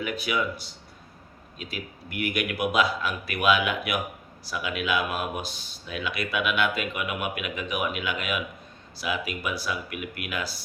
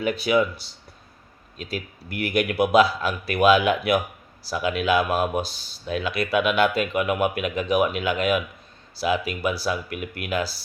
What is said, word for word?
elections. Itit bibigyan nyo pa ba ang tiwala nyo sa kanila mga boss? Dahil nakita na natin kung anong mga pinagagawa nila ngayon sa ating bansang Pilipinas.